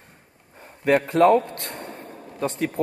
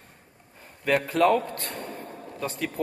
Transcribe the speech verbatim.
Wer glaubt, dass die